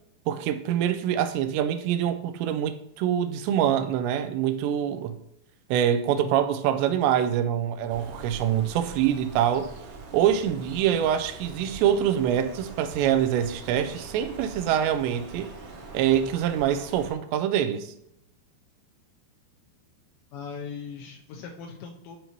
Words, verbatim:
Porque, primeiro que, assim, antigamente vinha de uma cultura muito desumana, né? Muito é, contra o próprio- os próprios animais, era, um, era uma questão muito sofrida e tal. Hoje em dia, eu acho que existem outros métodos para se realizar esses testes sem precisar realmente é, que os animais sofram por causa deles. Mas você é contra, então,